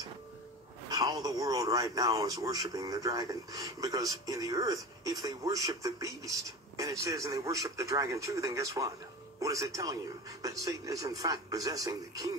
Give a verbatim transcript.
how the world right now is worshiping the dragon. Because in the earth, if they worship the beast, and it says, and they worship the dragon too, then guess what? What is it telling you? That Satan is in fact possessing the kingdom.